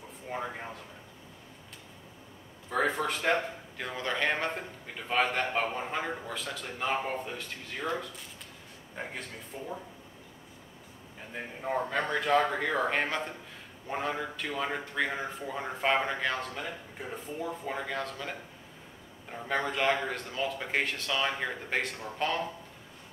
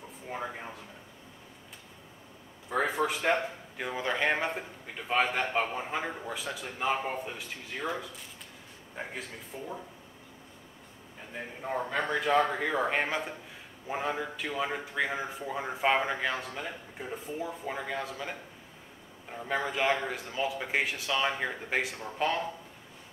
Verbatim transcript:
for four hundred gallons a minute. Very first step, dealing with our hand method, we divide that by one hundred, or essentially knock off those two zeros. That gives me four. And then in our memory jogger here, our hand method, one hundred, two hundred, three hundred, four hundred, five hundred gallons a minute. We go to four, four hundred gallons a minute. And our memory jogger is the multiplication sign here at the base of our palm.